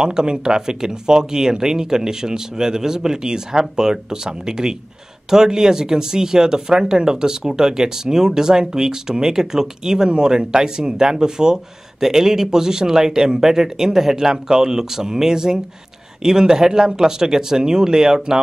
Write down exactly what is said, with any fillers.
oncoming traffic in foggy and rainy conditions where the visibility is hampered to some degree. Thirdly, as you can see here, the front end of the scooter gets new design tweaks to make it look even more enticing than before. The L E D position light embedded in the headlamp cowl looks amazing. Even the headlamp cluster gets a new layout now